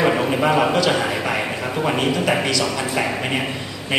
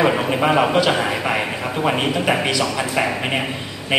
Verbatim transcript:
หวัดนกในบ้านเราก็จะหายไปนะครับทุกวันนี้ตั้งแต่ปีสองพันแปดมาเนี่ยใน